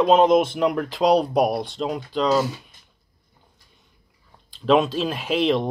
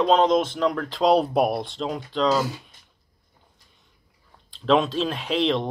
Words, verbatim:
one of those number twelve balls. Don't um, don't inhale